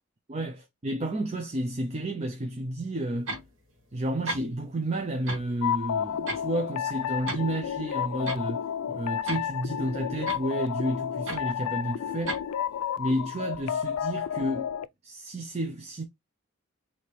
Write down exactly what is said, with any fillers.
Ouais, mais par contre, tu vois, c'est c'est terrible parce que tu te dis, euh, genre moi j'ai beaucoup de mal à me, tu vois, quand c'est dans l'imagé en mode, euh, euh, tu sais, tu te dis dans ta tête, ouais, Dieu est tout puissant, il est capable de tout faire, mais tu vois, de se dire que si c'est, si